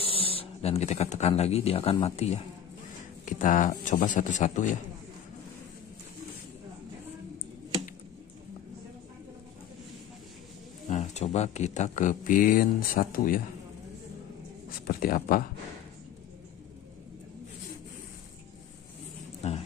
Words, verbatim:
dan kita tekan lagi, dia akan mati ya. Kita coba satu-satu ya. Nah, coba kita ke pin satu ya. Seperti apa? Nah,